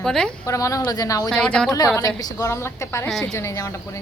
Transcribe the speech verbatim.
পরে পরে মনে হলো যে না ওই জামাটা পরলে অনেক বেশি গরম লাগতে পারে, সেজন্য এই জামাটা পরে